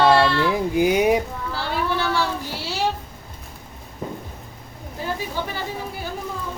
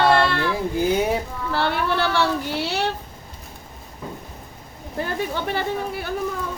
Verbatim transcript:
Daming gift. Dami mo namang gift. Kaya, open natin yung ano mo.